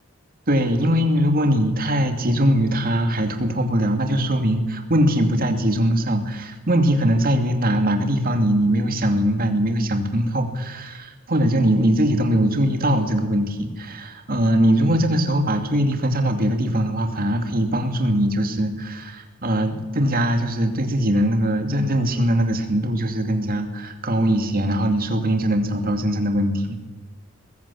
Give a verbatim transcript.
对，因为如果你太集中于它还突破不了，那就说明问题不在集中上，问题可能在于哪哪个地方你你没有想明白，你没有想通透，或者就你你自己都没有注意到这个问题。呃，你如果这个时候把注意力分散到别的地方的话，反而可以帮助你就是，呃，更加就是对自己的那个认认清的那个程度就是更加高一些，然后你说不定就能找到真正的问题。